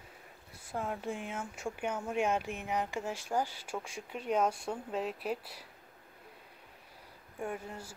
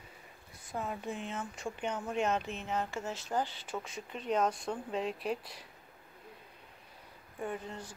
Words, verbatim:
Sardunyam, çok yağmur yağdı yine arkadaşlar. Çok şükür yağsın, bereket. Gördüğünüz